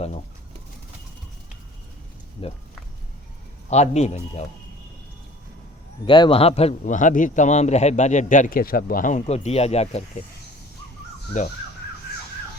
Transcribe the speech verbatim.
ano आदमी बन जाओ। गए वहाँ पर, वहाँ भी तमाम रहे बड़े डर के सब, वहाँ उनको दिया जा करके लो